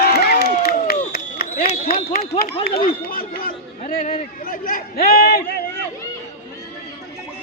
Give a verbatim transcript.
खोल खोल खोल खोल जल्दी। अरे अरे अरे